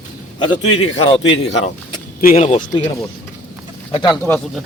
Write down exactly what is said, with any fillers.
আচ্ছা তুই এদিকে খারাপ তুই এদিকে খারাপ তুই এখানে বস তুই এখানে বস টাল তো বাস